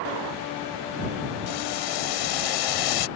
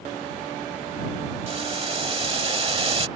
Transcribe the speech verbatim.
(no speech)